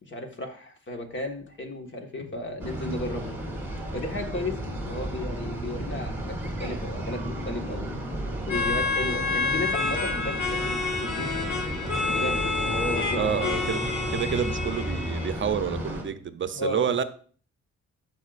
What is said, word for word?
مش عارف راح في مكان حلو مش عارف ايه فننزل نجربه. فدي حاجة كويسة إن هو بي- يعني بيورينا حاجات مختلفة وأكلات مختلفة وفيديوهات حلوة. يعني في ناس عامة بتعمل كده بجد اللي هو اه اه كده كده كده كده مش كله بي- بيحور ولا كله بيكذب، بس اللي هو اه لا